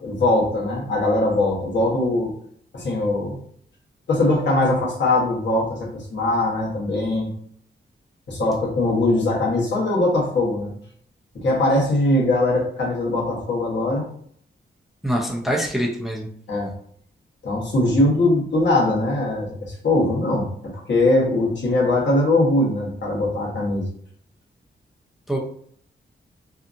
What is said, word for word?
volta, né? A galera volta. Volta o, assim, o torcedor que está mais afastado volta a se aproximar, né? Também. O pessoal fica com orgulho de usar a camisa, só ver o Botafogo, né? O que aparece de galera com a camisa do Botafogo agora, Nossa, não tá escrito mesmo. é. Então surgiu do, do nada, né? Esse povo, não. É porque o time agora tá dando orgulho, né? Do cara botar uma camisa. Pô,